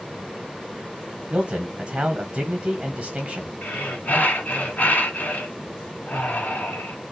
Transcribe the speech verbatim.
Hilton, a town of dignity and distinction.